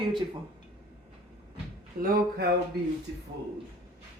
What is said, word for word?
Beautiful. Look how beautiful.